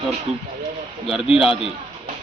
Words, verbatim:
तर खूप गर्दी राहते.